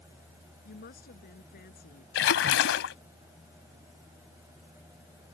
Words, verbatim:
You must have been fancying.